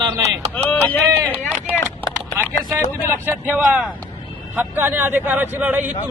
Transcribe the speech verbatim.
नाही हाके साहेब तुम्ही लक्षात ठेवा, हक्क आणि अधिकाराची लढाई ही